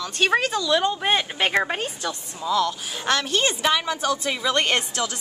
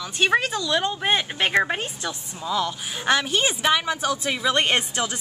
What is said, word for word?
He reads a little bit bigger, but he's still small. Um, he is nine months old, so he really is still just